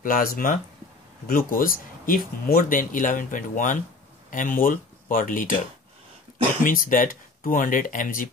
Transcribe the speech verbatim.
plasma glucose if more than eleven point one millimole per liter. It means that two hundred milligrams